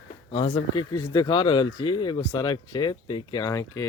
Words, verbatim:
अहाँ सबके कुछ दिखा रहल छी एगो सड़क छै ते के अहाँ के